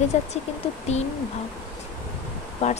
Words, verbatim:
যাচ্ছে কিন্তু তিন ভাগ। পার্ট